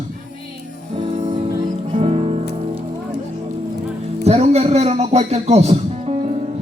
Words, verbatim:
Ser un guerrero no es cualquier cosa.